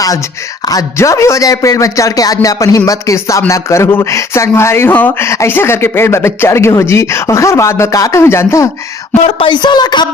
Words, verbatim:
आज आज जो भी हो जाए पेड़ में चढ़ के आज मैं अपन हिम्मत के सामना करूँ संगवारी हो। ऐसे करके पेड़ में चढ़ गए हो जी और बाद में का कहूँ जानता मोर पैसा ला